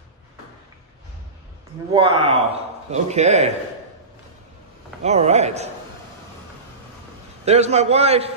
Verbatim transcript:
Wow, okay. All right. There's my wife.